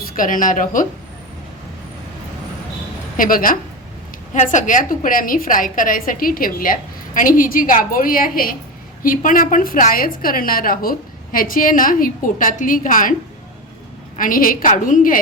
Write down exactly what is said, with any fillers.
करणार आहोत। हे बघा, ह्या सगळ्या तुकड्या मी फ्राय करायसाठी ठेवल्यात आणि ही जी गाबोळी आहे ही पण आपण फ्रायच करणार आहोत। ह्याची आहे ना ही पोटातली घाण आणि हे काढून घ्या।